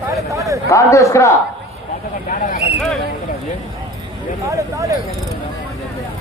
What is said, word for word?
call తీసుకురా